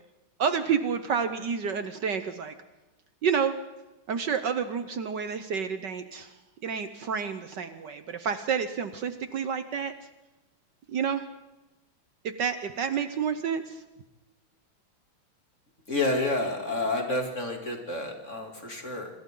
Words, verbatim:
Other people would probably be easier to understand because, like, you know, I'm sure other groups in the way they say it, it ain't it ain't framed the same way. But if I said it simplistically like that, you know, if that if that makes more sense. Yeah, yeah, uh, I definitely get that, um, for sure.